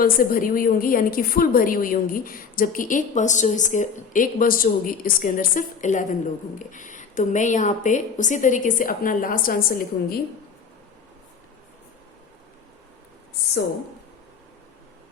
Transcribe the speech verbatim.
से भरी हुई होंगी, यानी कि फुल भरी हुई होंगी, जबकि एक बस जो इसके एक बस जो होगी इसके अंदर सिर्फ इलेवन लोग होंगे। तो मैं यहाँ पे उसी तरीके से अपना लास्ट आंसर लिखूंगी। सो